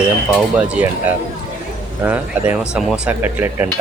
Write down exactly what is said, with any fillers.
ఇదేమో పావు బాజీ అంట, అదేమో సమోసా కట్లెట్ అంట.